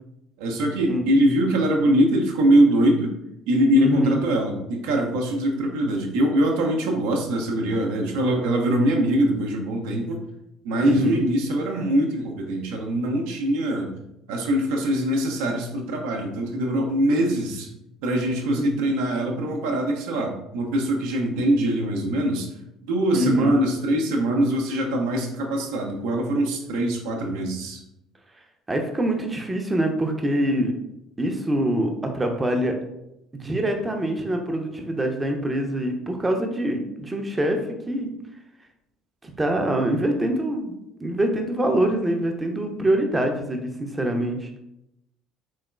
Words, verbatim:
É, só que ele viu que ela era bonita, ele ficou meio doido e ele, ele Uhum. contratou ela. E, cara, eu posso te dizer com tranquilidade. Eu, eu atualmente eu gosto dessa guria. Né? Tipo, ela, ela virou minha amiga depois de um bom tempo, mas no Uhum. início ela era muito incompetente. Ela não tinha as qualificações necessárias para o trabalho. Tanto que demorou meses para a gente conseguir treinar ela para uma parada que, sei lá, uma pessoa que já entende ele mais ou menos, duas Uhum. semanas, três semanas, você já está mais que capacitado. Com ela foram uns três, quatro meses. Aí fica muito difícil, né? Porque isso atrapalha diretamente na produtividade da empresa e por causa de, de um chefe que que está invertendo, invertendo valores, né? Invertendo prioridades ali, sinceramente.